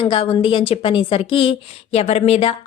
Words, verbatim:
ఉంది అని చెప్పనేసరికి ఎవరి మీద